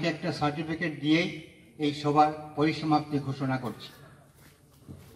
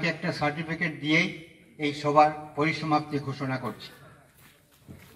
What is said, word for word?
একটা সার্টিফিকেট দিয়েই এই সভার পরিসমাপ্তি ঘোষণা করছি।